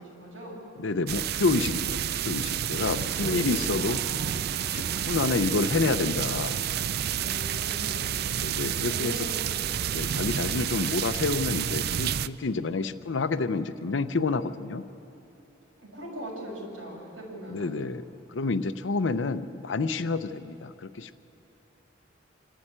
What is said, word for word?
네네. 목표의식, 목표의식. 제가 무슨 일이 있어도 ''십 분 안에 이걸 해내야 된다.' 네 그렇게 해서 네 자기 자신을 좀 몰아세우면 이제 그 그렇게 인제 만약에 십 분을 하게 되면 인제 굉장히 피곤하거든요. 그럴 것 같아요 진짜 해 보면은. 네네. 그러면 인제 처음에는 많이 쉬셔도 됩니다. 그렇게 쉽